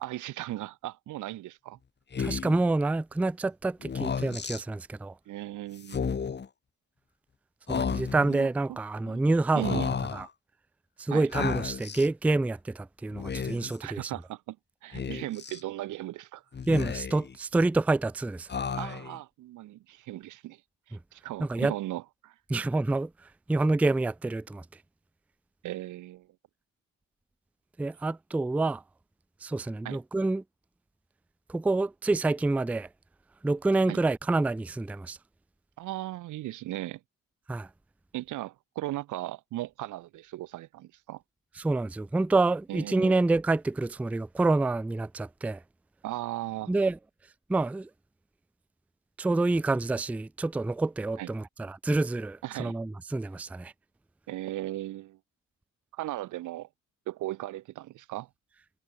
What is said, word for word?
あ、伊勢丹が、あ、もうないんですか？確かへえ。もうなくなっちゃったって聞いまあ、たような気がするんですけど、えー、おそう、伊あ勢丹でなんかあのニューハーフの方あがすごはいいたむはい。ろしてゲ、ゲームやってたっていうのがちょっと印象的でしたね。ゲームってどんなゲームですか？ゲームスト、ストリートファイターツーですね。ああ、ほんまにゲームですね。うん、しかも日なんかや、本の。日本の、日本のゲームやってると思って。えで、あとは、そうですね、ー、はい、ろく、ここつい最近までろくねんはい。くらいカナダに住んでましああ、いいですね。た。はい。え、じゃあ、コロナ禍もカナダで過ごされたんですか？そうなんですよ。本当はいち、にねんえー、で帰ってくるつもりがコロナになっちゃって、ああ、で、まあ、ちょうどいい感じだし、ちょっと残ってよってはい。思ったら、ずるずるそのまんま住んでましたね。えー、カナダでも旅行行かれてたんですか？